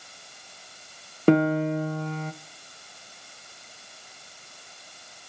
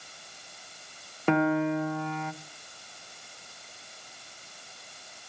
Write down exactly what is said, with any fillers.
(no speech)